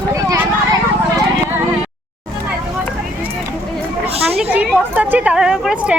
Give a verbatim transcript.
আমি যে কি পোস্ট করছি তাদের উপরে